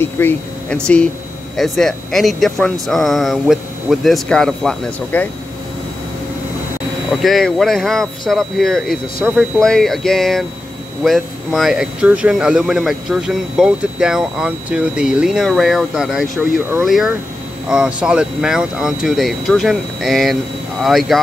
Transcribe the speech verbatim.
degree and see is there any difference uh, with with this kind of flatness. Okay. Okay, what I have set up here is a survey plate again with my extrusion, aluminum extrusion, bolted down onto the linear rail that I showed you earlier. Uh, solid mount onto the extrusion, and I got